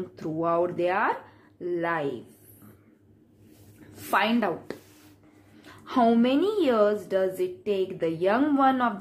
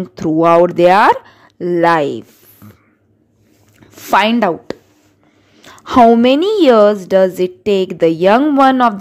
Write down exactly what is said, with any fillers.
throughout their life. Find out. How many years does it take the young one of